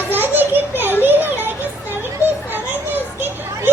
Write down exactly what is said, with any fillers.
आजादी की पहली लड़ाई के सतहत्तर